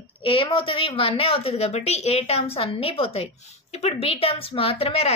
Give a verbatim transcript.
ఏమవుతుంది, వన్ అవుతుంది కాబట్టి ఏ టర్మ్స్ అన్నీ పోతాయి. ఇప్పుడు బి టర్మ్స్ మాత్రమే రాయాలి.